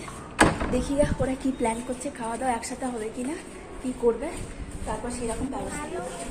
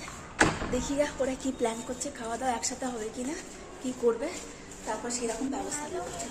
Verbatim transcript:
দেখি গা ওরা কি প্ল্যান করছে, খাওয়া দাওয়া একসাথে হবে কিনা, কি করবে, তারপর সেরকম ব্যবস্থা।